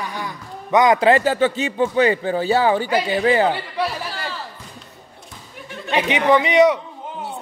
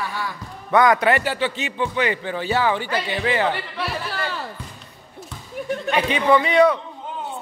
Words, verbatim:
Ajá. Va, tráete a tu equipo, pues, pero ya, ahorita que vea. Equipo mío.